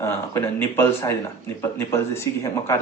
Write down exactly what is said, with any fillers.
ꯑꯩꯈꯣꯏꯅ ꯅꯤꯄꯜꯁ ꯍꯥꯏꯗꯅ ꯅꯤꯄꯜ ꯅꯤꯄꯜꯁꯦ ꯁꯤꯒꯤ ꯍꯦꯛ ꯃꯈꯥꯗ